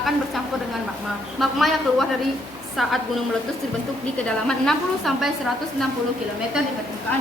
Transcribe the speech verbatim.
akan bercampur dengan magma. Magma yang keluar dari saat gunung meletus terbentuk di kedalaman enam puluh sampai seratus enam puluh kilometer di permukaan